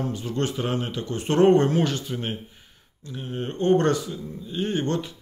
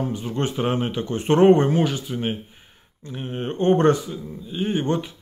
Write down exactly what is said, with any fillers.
с другой стороны такой суровый, мужественный образ. И вот